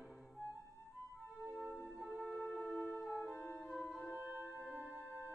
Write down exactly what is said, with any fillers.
(no speech)